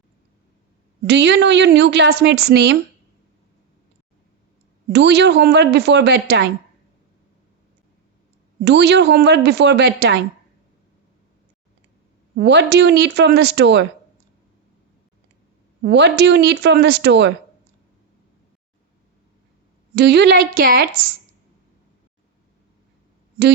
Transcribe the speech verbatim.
Do you know your new classmate's name? Do your homework before bedtime. Do your homework before bedtime. What do you need from the store? What do you need from the store? Do you like cats?